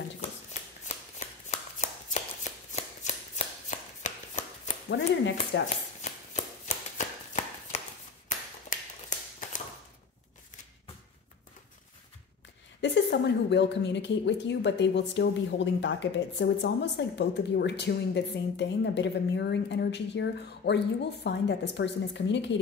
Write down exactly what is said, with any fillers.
Pentacles. What are their next steps? This is someone who will communicate with you, but they will still be holding back a bit. So it's almost like both of you are doing the same thing, a bit of a mirroring energy here, or you will find that this person is communicating